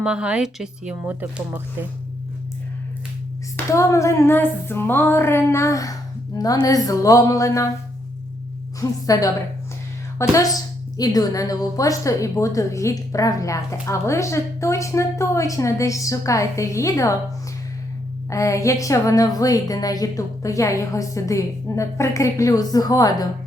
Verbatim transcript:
намагаючись йому допомогти. Стомлена, зморена, но не зломлена. Все добре. Отож, іду на нову пошту і буду відправляти. А ви вже точно-точно десь шукаєте відео. Якщо воно вийде на ютуб, то я його сюди прикріплю згодом.